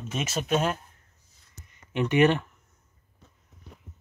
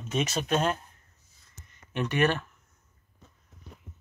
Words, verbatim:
देख सकते हैं इंटीरियर